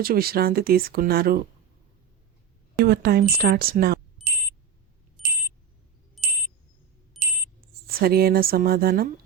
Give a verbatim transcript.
విశ్రాంతి తీసుకున్నారు. Your time starts now. సరి అయిన సమాధానం